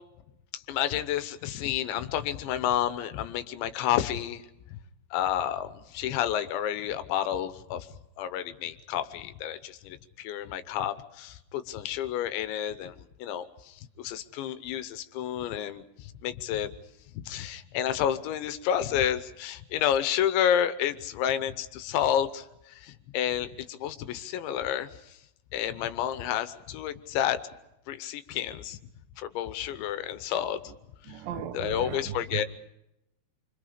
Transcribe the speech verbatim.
Imagine this scene. I'm talking to my mom. I'm making my coffee. Um, she had like already a bottle of already made coffee that I just needed to pour in my cup, put some sugar in it, and you know, use a spoon, use a spoon, and mix it. And as I was doing this process, you know, sugar it's right next to salt, and it's supposed to be similar. And my mom has two exact recipients for both sugar and salt that I Oh, always forget.